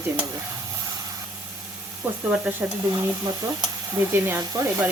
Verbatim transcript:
ভেজে নেব। পোস্ত বাটার সাথে দু মিনিট মতো ভেজে নেওয়ার পর এবার